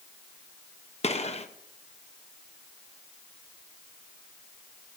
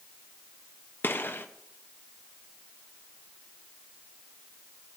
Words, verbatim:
(no speech)